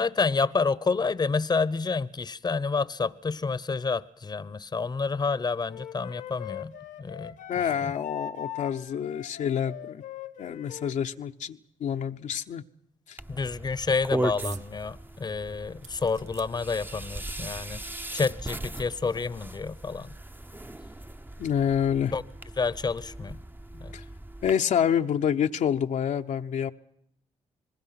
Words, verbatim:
Zaten yapar, o kolay da mesela diyeceksin ki işte hani WhatsApp'ta şu mesajı at diyeceğim mesela, onları hala bence tam yapamıyor. Ee, He, o, o tarz e, şeyler yani mesajlaşmak için kullanabilirsin. Düzgün şeye de Works. bağlanmıyor. Ee, sorgulama da yapamıyorsun yani. ChatGPT'ye sorayım mı diyor falan. Öyle. Çok güzel çalışmıyor. Evet. Neyse abi, burada geç oldu bayağı, ben bir yap